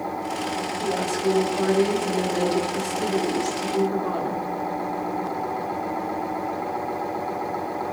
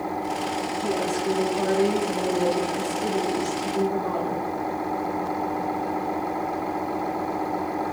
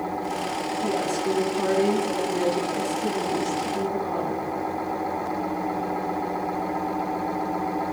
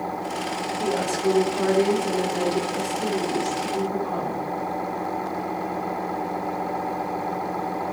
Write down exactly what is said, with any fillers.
We exclude parties and related festivities to be involved.